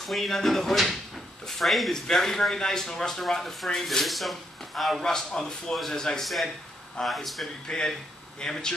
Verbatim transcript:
clean under the hood. The frame is very, very nice. No rust or rot in the frame. There is some uh, rust on the floors, as I said. Uh, it's been repaired. Amateur